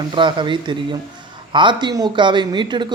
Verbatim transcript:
நன்றாகவே தெரியும். அதிமுகவை மீட்டெடுக்க